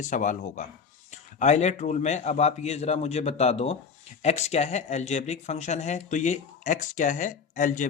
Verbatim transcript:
सवाल होगा। Islet rule में अब आप ये ज़रा मुझे बता दो, x क्या है, अलजेब्रिक फंक्शन है, तो ये x क्या है, अलजेब्रिक